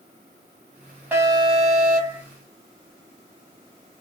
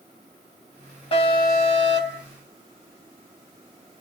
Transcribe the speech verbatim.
(no speech)